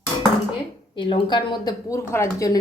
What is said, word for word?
এদিকে এই লঙ্কার মধ্যে পুর ভরার জন্য